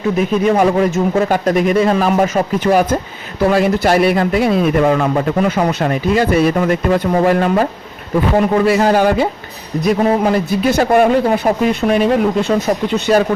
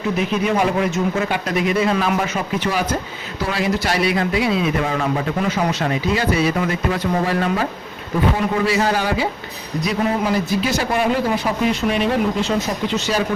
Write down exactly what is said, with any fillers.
একটু দেখিয়ে দিও ভালো করে জুম করে কার্ডটা দেখিয়ে দিও। এখানে নাম্বার সব কিছু আছে, তোমরা কিন্তু চাইলে এখান থেকে নিয়ে নিতে পারো নাম্বারটা, কোনো সমস্যা নেই। ঠিক আছে, এই যে তোমরা দেখতে পাচ্ছ মোবাইল নাম্বার। তো ফোন করবে এখানে দাদাকে, যে কোনো মানে জিজ্ঞাসা করা হলে তোমার সব কিছু শুনে নেবে, লোকেশন সব কিছু শেয়ার